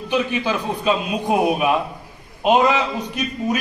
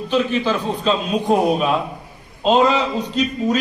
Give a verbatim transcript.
उत्तर की तरफ उसका मुख होगा और उसकी पूरी